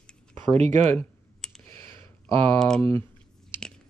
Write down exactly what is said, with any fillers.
pretty good. Um,